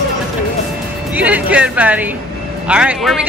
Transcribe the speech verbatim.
You did good, buddy. All right, where we go?